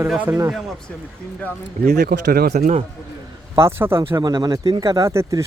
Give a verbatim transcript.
করছেন না, নিজে কষ্ট করে করছেন না। পাঁচ শতাংশের মানে মানে তিন কাটা তেত্রিশ